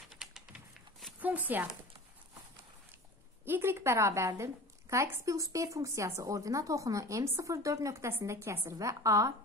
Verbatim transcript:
Funksiya y bərabərdir. K x plus b funksiyası ordinat oxunu m sıfır dörd nöqtəsində kəsir və a